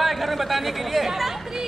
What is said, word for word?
घर में बताने के लिए।